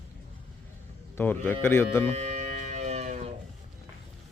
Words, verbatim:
ਤੋਰ ਪਿਆ ਕਰੀ ਉਧਰ ਨੂੰ।